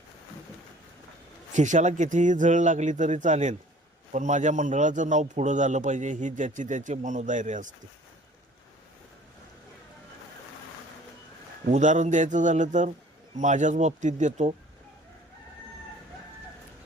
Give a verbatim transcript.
खिशाला कितीही झळ लागली तरी चालेल, पण माझ्या मंडळाचं नाव पुढं झालं पाहिजे ही ज्याची त्याची मनोधैर्य असते. उदाहरण द्यायचं झालं तर माझ्याच बाबतीत देतो.